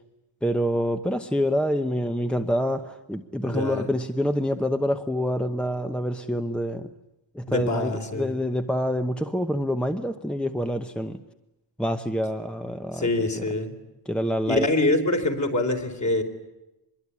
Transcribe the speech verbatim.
Pero, pero así, ¿verdad? Y me, me encantaba. Y, y, por ejemplo, al De, principio no tenía plata para jugar la, la versión de esta de de, paga, Minecraft- sí. de, de, de paga de muchos juegos. Por ejemplo, Minecraft tenía que jugar la versión básica, ¿verdad? Sí, Que, sí. que era la Y Lite. Angry Birds, por ejemplo, ¿cuál decís que?